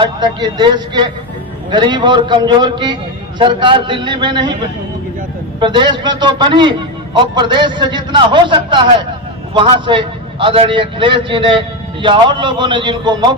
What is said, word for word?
आज तक ये देश के गरीब और कमजोर की सरकार दिल्ली में नहीं बनी, प्रदेश में तो बनी और प्रदेश से जितना हो सकता है वहां से आदरणीय अखिलेश जी ने या और लोगों ने जिनको मौका